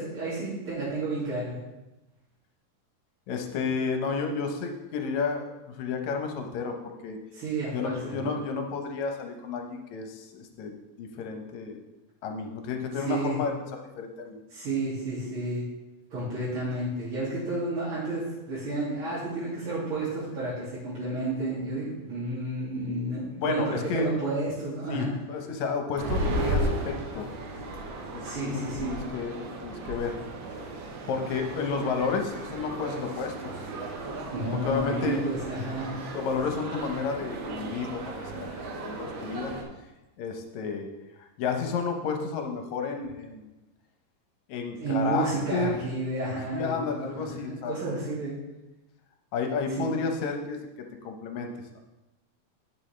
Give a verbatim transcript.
Ahí sí te- la tengo bien clara. Este, no, yo, yo sé, quería, preferiría quedarme soltero porque Sí, a yo no, fuerza, yo no, yo ¿no? no podría salir con alguien que es este, diferente a mí, o tiene que tener una forma de Sí, pensar diferente a mí. sí, sí, sí, completamente. Ya ves que todo el mundo antes decían, ah, es que tienen que ser opuestos para que se complementen. Yo digo, "Mm, no, bueno, Bueno, ¿por es qué son que opuestos, no?" Ajá. sí, pues, o sea, opuestos en qué aspecto Sí, sí, tienes sí. que, tienes que ver. Porque en los valores, eso no puede ser opuestos. Porque No, no, pues, obviamente ajá. los valores son tu manera de vivir, lo que sea, es tu vida. Este, ya si son opuestos a lo mejor en, en, en En música carácter, aquí, de, sí, ajá, anda, algo así, o sea, cosas así de, ahí, ahí podría sí. ser que, que te complementes, ¿no?